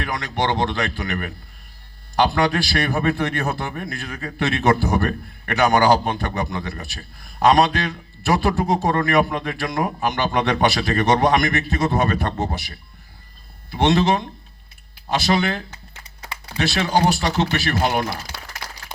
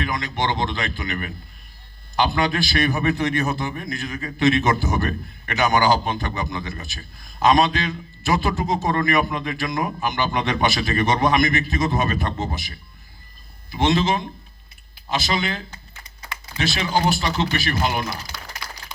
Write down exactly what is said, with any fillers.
অনেক বড় বড় দায়িত্ব নেবেন, আপনাদের সেইভাবে তৈরি হতে হবে, নিজেদেরকে তৈরি করতে হবে। এটা আমার আহ্বান থাকবে আপনাদের কাছে। আমাদের যতটুকু করণীয় আপনাদের জন্য আমরা আপনাদের পাশে থেকে করব, আমি ব্যক্তিগতভাবে থাকবো পাশে। তো বন্ধুগণ, আসলে দেশের অবস্থা খুব বেশি ভালো না।